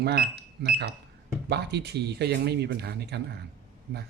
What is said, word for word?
มากนะครับบาร์ที่ทีก็ยังไม่มีปัญหาในการอ่านนะ